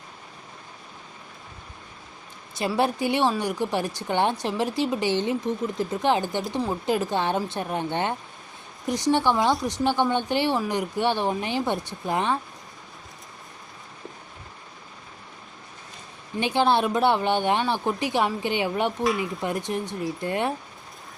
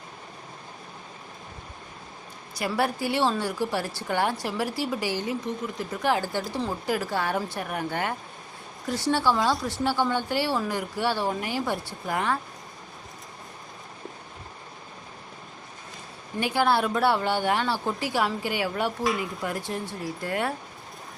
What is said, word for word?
செம்பருத்திலையும் ஒன்று இருக்குது, பறிச்சுக்கலாம். செம்பருத்தி இப்போ டெய்லியும் பூ கொடுத்துட்ருக்கு, அடுத்தடுத்து மொட்டு எடுக்க ஆரம்பிச்சிட்றாங்க. கிருஷ்ண கமலம், கிருஷ்ண கமலத்துலேயும் ஒன்று இருக்குது, அதை ஒன்றையும் பறிச்சுக்கலாம். இன்றைக்கான அறுபடை அவ்வளோதான். நான் கொட்டி காமிக்கிறேன் எவ்வளோ பூ இன்றைக்கி பறிச்சேன்னு சொல்லிட்டு.